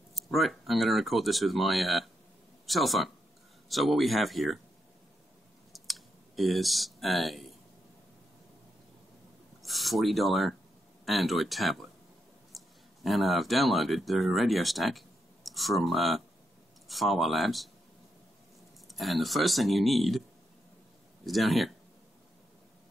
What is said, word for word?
Right, I'm going to record this with my uh, cell phone. So what we have here is a forty dollar Android tablet. And I've downloaded the Radio Stack from uh, Fawa Labs. And the first thing you need is down here.